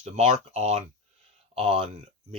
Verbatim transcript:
the mark on on me